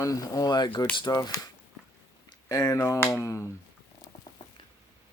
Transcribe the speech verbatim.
all that good stuff. And um